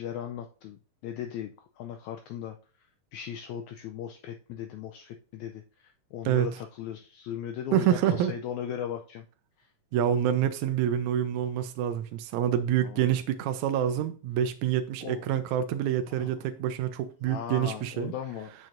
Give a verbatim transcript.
şeyler anlattı. Ne dedi anakartında bir şey soğutucu, MOSFET mi dedi, MOSFET mi dedi. Onda da Evet. takılıyor, sığmıyor dedi. O yüzden kasayı da ona göre bakacağım. Ya onların hepsinin birbirine uyumlu olması lazım. Şimdi sana da büyük Aa, geniş bir kasa lazım. beş bin yetmiş o ekran kartı bile yeterince tek başına çok büyük geniş bir ha, şey. ondan mı?